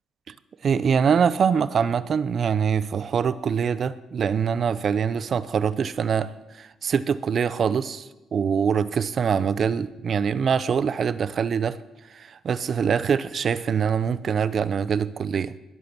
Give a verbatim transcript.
إيه، يعني انا فاهمك عامه، يعني في حوار الكليه ده، لان انا فعليا لسه ما اتخرجتش، فانا سبت الكليه خالص وركزت مع مجال، يعني مع شغل حاجه تدخل لي دخل. بس في الاخر شايف ان انا ممكن ارجع لمجال الكليه.